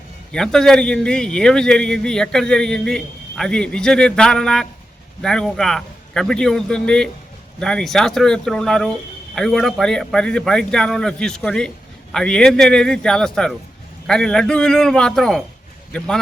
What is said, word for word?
ఎంత జరిగింది, ఏమి జరిగింది, ఎక్కడ జరిగింది, అది నిజ నిర్ధారణ. దానికి ఒక కమిటీ ఉంటుంది, దానికి శాస్త్రవేత్తలు ఉన్నారు. అవి కూడా పరి పరిధి పరిజ్ఞానంలో తీసుకొని అది ఏంది అనేది తేలుస్తారు. కానీ లడ్డు విలువలు మాత్రం మన